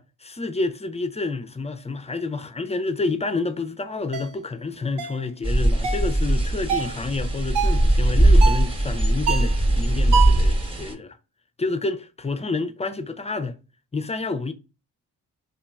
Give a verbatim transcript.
世界自闭症什么什么还有什么航天日，这一般人都不知道的，这不可能成成为节日了。这个是特定行业或者政府行为，那个不能算民间的民间的这个节日了，就是跟普通人关系不大的。你三幺五